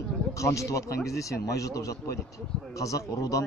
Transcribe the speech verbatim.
қамшытып жатқан кезде сен май жұтып жатпай дейді. Қазақ рудан